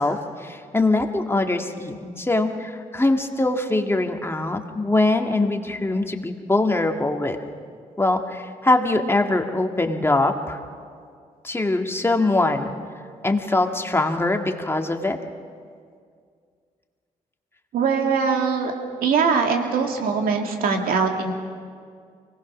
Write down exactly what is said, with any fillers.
myself and letting others in. So I'm still figuring out when and with whom to be vulnerable with. Well, have you ever opened up to someone and felt stronger because of it? Well, yeah, and those moments stand out in